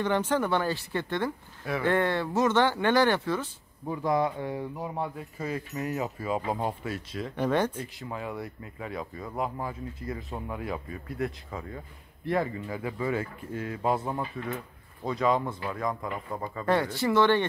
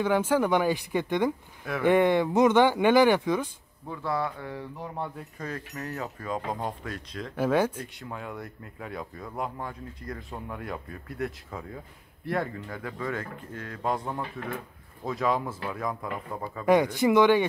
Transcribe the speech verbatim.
İbrahim sen de bana eşlik et dedin. Evet. Ee, burada neler yapıyoruz? Burada e, normalde köy ekmeği yapıyor ablam hafta içi. Evet. Ekşi mayalı ekmekler yapıyor. Lahmacun içi gelirse onları yapıyor. Pide çıkarıyor. Diğer günlerde börek, e, bazlama türü ocağımız var. Yan tarafta bakabiliriz. Evet, şimdi oraya geç.